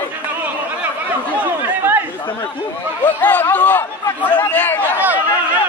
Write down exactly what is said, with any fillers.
Vai, vai!